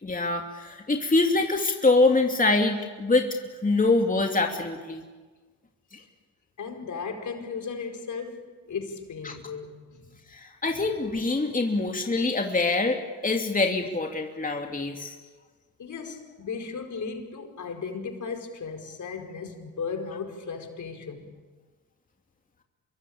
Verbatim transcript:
Yeah, it feels like a storm inside with no words, absolutely. And that confusion itself is painful. I think being emotionally aware is very important nowadays. Yes, we should lead to identify stress, sadness, burnout, frustration.